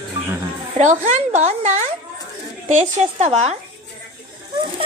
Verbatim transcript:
రోహన్ బాగుందా? టేస్ట్ చేస్తావా?